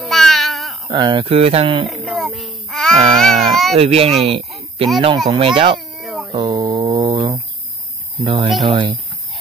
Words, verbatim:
อ่าคือทางอ่าเอ้ยเวียงนี่เป็นน้องของแม่เจ้าโอ้โดยโดย